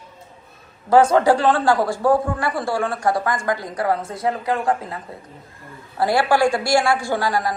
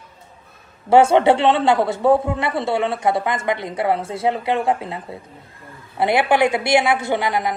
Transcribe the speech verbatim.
બસ ઢગલો નથી નાખો, પછી બહુ ફ્રૂટ નાખો ને તો ઓલો નથી ખાતો. પાંચ બાટલી કરવાનું છે. ચાલો કેળું કાપી નાખો એક, અને એપલ તો બે નાખજો નાના નાના.